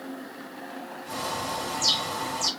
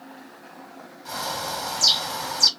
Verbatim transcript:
(no speech)